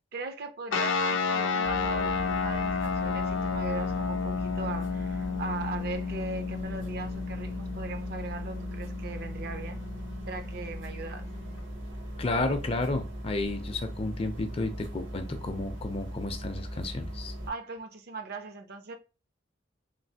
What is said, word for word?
¿Crees que podrías una de mis canciones y tú me ayudas un poquito a, a, a ver qué, qué melodías o qué ritmos podríamos agregarlo? ¿Tú crees que vendría bien? ¿Será que me ayudas? Claro, claro. Ahí yo saco un tiempito y te cu- cuento cómo, cómo, cómo están esas canciones. Ay, pues muchísimas gracias. Entonces,